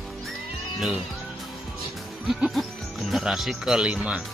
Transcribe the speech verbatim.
Loh. Generasi kelima.